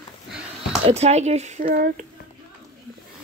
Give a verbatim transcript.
A tiger shark